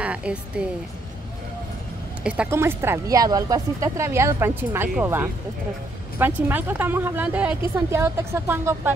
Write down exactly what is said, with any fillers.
Este, está como extraviado, algo así está extraviado, Panchimalco, sí, va. Sí. Panchimalco estamos hablando de aquí, Santiago, Texacuango,